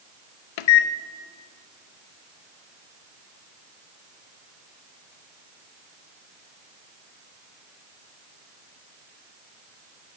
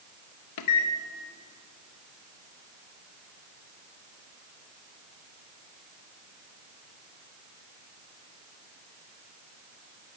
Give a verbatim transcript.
(no speech)